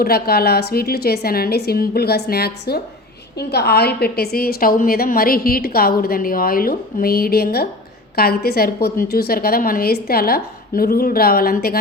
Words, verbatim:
మూడు రకాల స్వీట్లు చేశానండి, సింపుల్గా స్నాక్స్. ఇంకా ఆయిల్ పెట్టేసి స్టవ్ మీద మరీ హీట్ కాకూడదండి, ఆయిల్ మీడియంగా కాగితే సరిపోతుంది. చూసారు కదా, మనం వేస్తే అలా నురుగులు రావాలి అంతేగాని